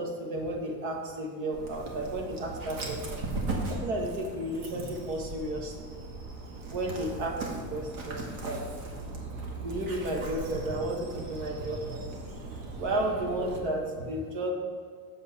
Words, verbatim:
to them when they ask a girl out, like when they ask that question. I feel like they take the relationship more seriously when they ask the question. Uh, will you be my girlfriend? I want you to be my girlfriend. While the ones that they just